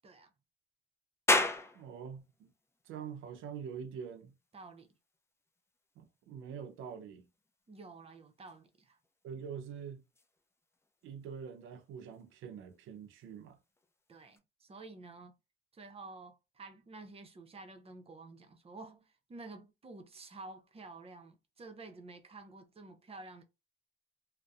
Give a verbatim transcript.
对啊。哦，这样好像有一点道理。没有道理。有啦，有道理啦。这就是一堆人在互相骗来骗去嘛。对，所以呢，最后他那些属下就跟国王讲说：“哇，那个布超漂亮，这辈子没看过这么漂亮的